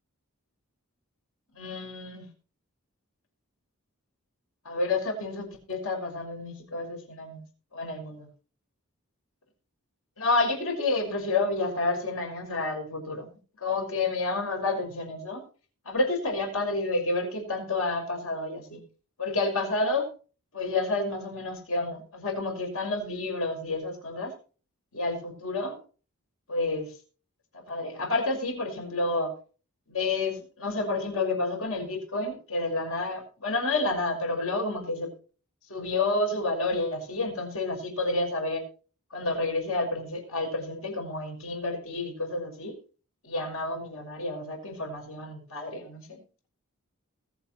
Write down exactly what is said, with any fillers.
Mm, a ver, o sea, pienso que qué estaba pasando en México hace cien años, o en el mundo. No, yo creo que prefiero viajar cien años al futuro. Como que me llama más la atención eso. Aparte estaría padre de que ver qué tanto ha pasado y así. Porque al pasado, pues ya sabes más o menos qué onda. O sea, como que están los libros y esas cosas. Y al futuro, pues está padre. Aparte así, por ejemplo, ves, no sé, por ejemplo, qué pasó con el Bitcoin, que de la nada, bueno, no de la nada, pero luego como que se subió su valor y así, entonces así podrías saber cuando regrese al, prese- al presente como en qué invertir y cosas así, y ya me hago millonaria, o sea, qué información padre, no sé.